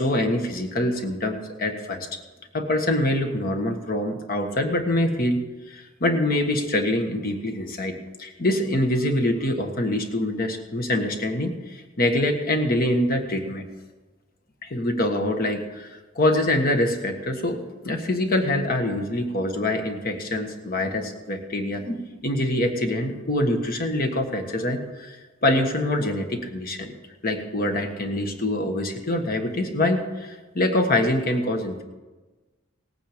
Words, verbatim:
show any physical symptoms at first. A person may look normal from outside but may feel but may be struggling deeply inside. This invisibility often leads to mis- misunderstanding, neglect, and delay in the treatment. If we talk about like causes and the risk factors, so uh, physical health are usually caused by infections, virus, bacteria, injury, accident, poor nutrition, lack of exercise, pollution, or genetic condition. Like poor diet can lead to obesity or diabetes, while lack of hygiene can cause